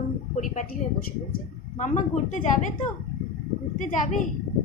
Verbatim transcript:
পরিপাটি হয়ে বসে পড়েছে। মাম্মা ঘুরতে যাবে তো? ঘুরতে যাবে?